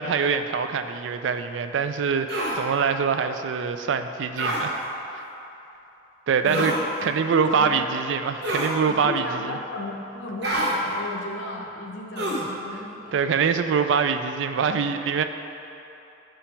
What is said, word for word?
他有点调侃的意味在里面，但是总的来说还是算激进的。对，但是肯定不如芭比激进嘛，肯定不如芭比激进。对，肯定是不如芭比激进，芭比里面。